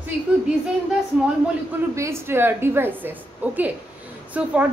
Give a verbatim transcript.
So if you design the small molecule based uh, devices, okay, so for